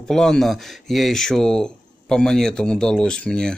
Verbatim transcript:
Плана я еще по монетам удалось мне